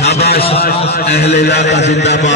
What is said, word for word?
शाबाश अहले इलाका जिंदाबाद।